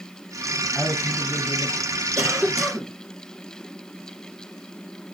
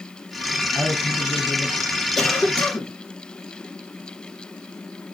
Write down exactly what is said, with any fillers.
I